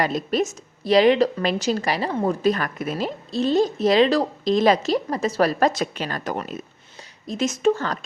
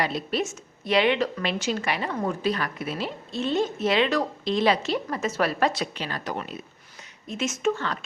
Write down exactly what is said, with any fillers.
Garlic paste, ಎರಡು ಮೆಣಸಿನ್ಕಾಯಿನ ಮುರಿದು ಹಾಕಿದ್ದೀನಿ. ಇಲ್ಲಿ ಎರಡು ಏಲಕ್ಕಿ ಮತ್ತು ಸ್ವಲ್ಪ ಚಕ್ಕೆನ ತೊಗೊಂಡಿದ್ದೀನಿ. ಇದಿಷ್ಟು ಹಾಕಿ